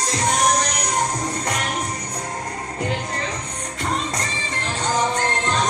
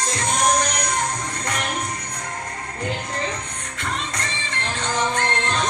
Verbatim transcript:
Leave it through. Oh,